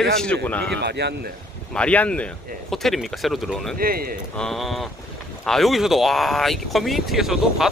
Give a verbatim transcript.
치즈구나. 이게 마리안느. 마리안느. 예. 호텔입니까? 새로 들어오는? 예예. 예. 아, 아 여기서도 와 이게 커뮤니티에서도 바,